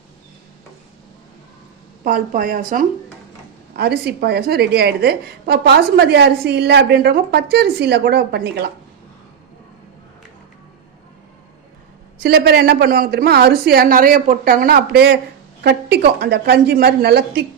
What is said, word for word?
பால் பாயாசம், அரிசி பாயாசம் ரெடி ஆகிடுது. இப்போ பாசுமதி அரிசி இல்லை அப்படின்றவங்க பச்சை அரிசியில் கூட பண்ணிக்கலாம். சில பேர் என்ன பண்ணுவாங்க தெரியுமா, அரிசியை நிறைய போட்டாங்கன்னா அப்படியே கட்டிக்கும், அந்த கஞ்சி மாதிரி நல்லா திக்